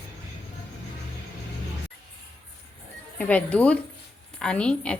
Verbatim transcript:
हे बघा दूध आणि